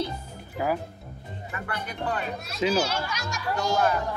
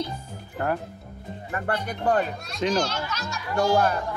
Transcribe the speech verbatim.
Ha? Nag-basketball. Sino? Gawa.